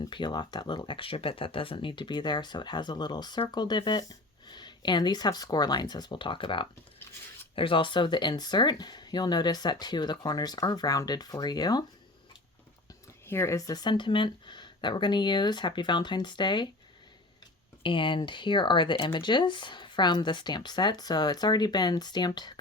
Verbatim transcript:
and peel off that little extra bit that doesn't need to be there. So it has a little circle divot, and these have score lines, as we'll talk about. There's also the insert. You'll notice that two of the corners are rounded for you. Here is the sentiment that we're going to use, Happy Valentine's Day. And here are the images from the stamp set. So it's already been stamped